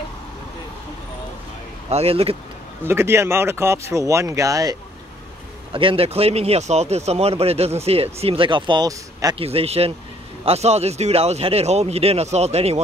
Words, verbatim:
Okay, look at look at the amount of cops for one guy. Again, they're claiming he assaulted someone, but it doesn't see it. It seems like a false accusation. I saw this dude, I was headed home, he didn't assault anyone.